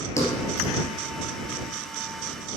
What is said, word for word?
(no speech)